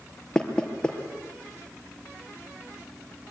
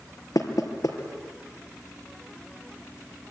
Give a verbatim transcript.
(no speech)